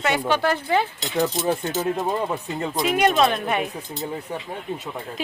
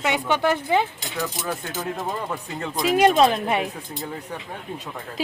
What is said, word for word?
Price কত আসবে? এটা পুরো সেটও নিতে পারো, আবার সিঙ্গেল করে সিঙ্গেল বলেন ভাই, সিঙ্গেল হইছে আপনার তিনশো টাকা।